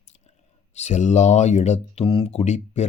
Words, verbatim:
செல்லா இடத்தும் குடிப்பிற